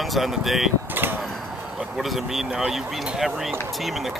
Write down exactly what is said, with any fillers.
on the day, um, but what does it mean now? You've beaten every team in the